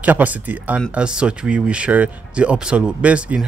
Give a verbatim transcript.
capacity, and as such we wish her the absolute best in